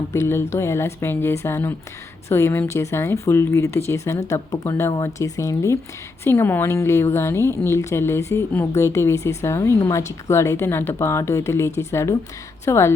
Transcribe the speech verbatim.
పిల్లలతో ఎలా స్పెండ్ చేశాను, సో ఏమేమి చేశానని ఫుల్ వీడియోతో చేశాను, తప్పకుండా వాచ్ చేసేయండి. సో ఇంకా మార్నింగ్ లేవు కానీ నీళ్ళు చల్లేసి ముగ్గు అయితే వేసేసాను. ఇంకా మా చిక్కుగాడైతే నాతో పాటు అయితే లేచేసాడు. సో వాళ్ళు